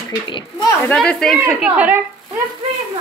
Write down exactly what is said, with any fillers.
Creepy. Whoa, is that the same cookie cutter?